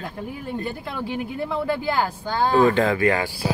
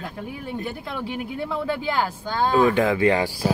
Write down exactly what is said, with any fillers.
Nggak keliling. Jadi kalau gini-gini mah udah biasa. Udah biasa.